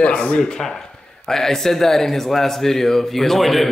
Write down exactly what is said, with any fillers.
Yes. Not a real cat. I, I said that in his last video. If you guys no, I didn't.